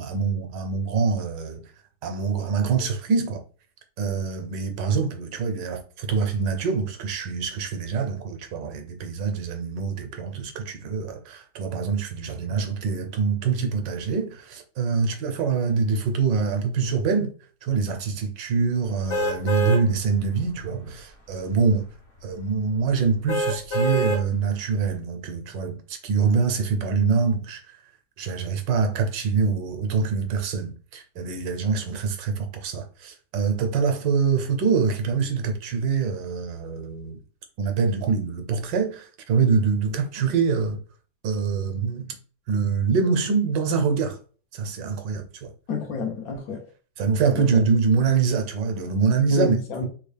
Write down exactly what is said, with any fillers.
à mon à mon grand, heu, à mon à ma grande surprise, quoi. Heu, mais par exemple, tu vois, il y a la photographie de nature, donc ce que je suis ce que je fais déjà, donc heu, tu peux avoir les des paysages, des animaux, des plantes, ce que tu veux, heu. Toi, par exemple, tu fais du jardinage ou tes ton ton petit potager. Heu, tu peux faire, heu, des des photos, heu, un peu plus urbaines, tu vois? Les architectures, heu, les rues, les scènes de vie, tu vois? Heu, bon, heu, moi, j'aime plus ce qui est, heu, naturel, donc heu, tu vois? Ce qui est urbain, c'est fait par l'humain, donc j j'a j'arrive pas à captiver au autant qu'une autre personne. Il y a des il y a des gens qui sont très, très forts pour ça. Heu, tu as la pho photo, heu, qui permet aussi de capturer, heu, on appelle du coup le le portrait, qui permet de de de capturer, heu, hem, le l'émotion dans un regard. Ça, c'est incroyable, tu vois? Incroyable, incroyable. Ça nous fait un peu du du du Mona Lisa, tu vois? De le Mona Lisa, Oui, mais ça.